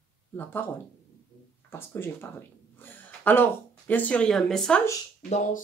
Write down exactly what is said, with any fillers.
la parole, parce que j'ai parlé. Alors, bien sûr, il y a un message dans